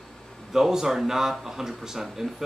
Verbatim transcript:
those are not one hundred percent infill.